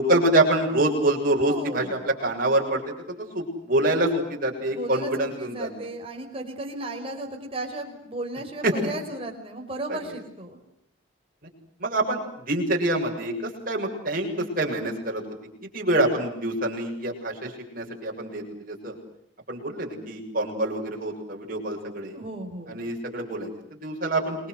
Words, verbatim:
लोकलमध्ये आपण रोज बोलतो, रोज ती भाषा आपल्या कानावर पडते, तर कसं सो बोलायला सोपी जाते, एक बोलायला कॉन्फिडन्स सोपी येऊन जाते जाते. आणि कधी-कधी नाईलाज होतो, की त्याशिवाय बोलण्याशिवाय पर्यायच उरत नाही. मग बरोबर पर्याय शिकतो. नाही. मग आपण दिनचर्यामध्ये कसं काय, मग टाईम कसं काय मॅनेज करत होते? किती वेळ आपण दिवसांनी या भाषा शिकण्यासाठी आपण देत होते? जसं आपण बोलले ना, की कॉन कॉल वगैरे होत होता, व्हिडिओ कॉल सगळे हो, हो. आणि सगळे बोलायचे. तर दिवसाला आपण